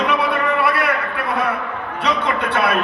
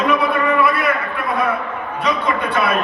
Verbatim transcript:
ধন্যবাদ আগে একটা কথা যোগ করতে চাই।